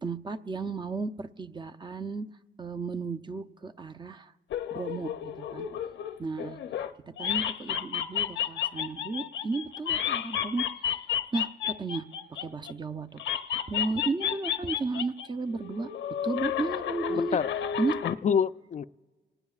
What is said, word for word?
tempat yang mau pertigaan e, menuju ke arah Bromo gitu kan. Nah, kita tanya tuh ke ibu-ibu lokal sana, Bu, ini betul ya ke arah Bromo? Nah, katanya pakai bahasa Jawa tuh. Oh, ini beneran jangan anak cewek berdua. Betul benar. Bentar. Ini aku